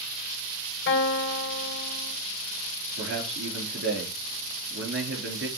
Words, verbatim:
Perhaps even today, when they have been dictated